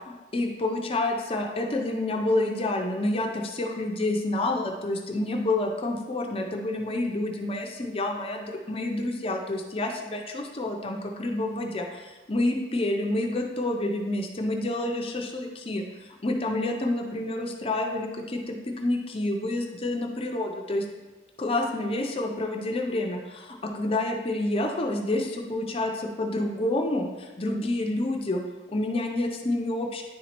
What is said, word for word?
И получается, это для меня было идеально. Но я-то всех людей знала, то есть мне было комфортно. Это были мои люди, моя семья, моя, дру- мои друзья. То есть я себя чувствовала там как рыба в воде. Мы и пели, мы и готовили вместе, мы делали шашлыки. Мы там летом, например, устраивали какие-то пикники, выезды на природу. То есть классно, весело проводили время. А когда я переехала, здесь все получается по-другому, другие люди, у меня нет с ними общих